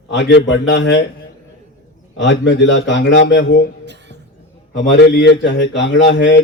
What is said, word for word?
आगे बढ़ना है। आज मैं जिला कांगड़ा में हूँ। हमारे लिए चाहे कांगड़ा है,